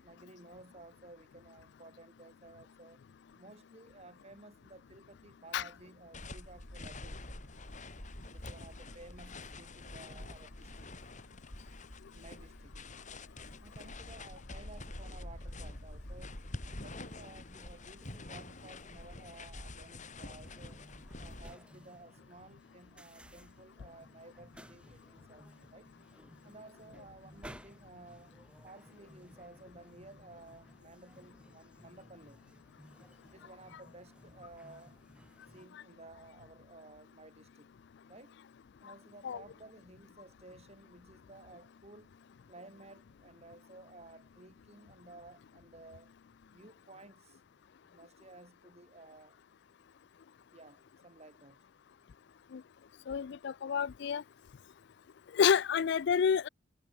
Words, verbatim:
Nagari knows also we can uh, important places are also mostly uh, famous in the Tirupati Balaji uh, street of Lagari. That is one of the famous street in the, our district, my district. And coming to the uh, Kailas Kona waterfalls also, several uh, be- uh, beautiful waterfalls never uh, vanished also uh, has been the uh, small tem- uh, temple uh, neighbor to the hills also, right? And also uh, one more thing, uh, Harsley Hills also the near uh, Mandapal, Man- Mandapalle. It is one of the best uh, scene in the our uh, my district, right? And also the Chapel Hills uh, station, which is the uh, cool climate and also uh, trekking and uh, and uh, viewpoints must as to the uh, yeah, some like that. Okay. So if we talk about the another